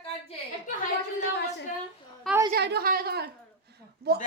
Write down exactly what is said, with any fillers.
কাটছে একটু হাই করে দাও বসরা আও যা একটু হাই কর